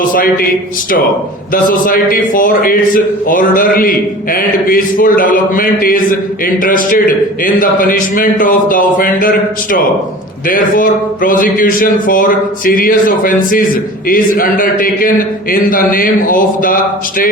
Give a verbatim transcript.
society stop. The society for its orderly and peaceful development is interested in the punishment of the offender stop. Therefore, prosecution for serious offences is undertaken in the name of the state.